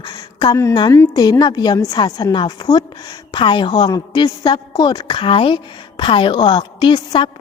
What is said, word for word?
กำน้ำตีนับยำศาสนาพุทธภายห้องติดซับโกดขายภายออกติดซับ